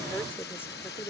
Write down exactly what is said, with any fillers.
Perfect, perfect.